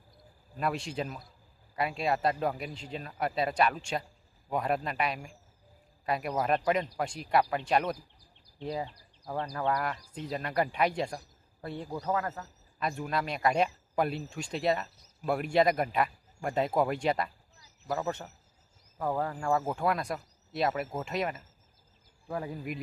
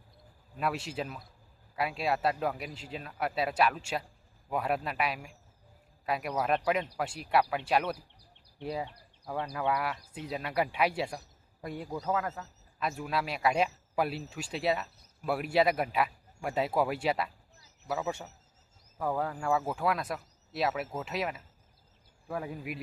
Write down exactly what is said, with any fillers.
નવી સિઝનમાં, કારણ કે અત્યારે ડોંગરની સિઝન અત્યારે ચાલુ જ છે વરસાદના ટાઈમે, કારણ કે વરસાદ પડ્યો ને પછી કાપવાની ચાલુ હતી. એ હવે નવા સિઝનના ગંઠાઈ જશે તો એ ગોઠવવાના છે. આ જૂના મેં કાઢ્યા, પલ્લીને ઠૂસ થઈ ગયા હતા, બગડી ગયા હતા ગંઠા, બધાએ કોવાઈ ગયા હતા, બરાબર છે. તો હવે નવા ગોઠવવાના છે, એ આપણે ગોઠવવાના. તો લગીને વિડીયો